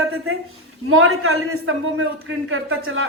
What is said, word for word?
थे। मौर्य कालीन स्तंभों में उत्कीर्ण करता चला